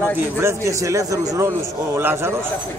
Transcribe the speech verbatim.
Ότι βρέθηκε σε ελεύθερους ρόλους ο Λάζαρος.